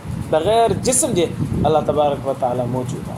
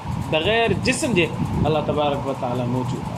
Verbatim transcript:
बग़ैर जिस्म जे अल्लाह तबारक व तआला मौजूद आहे।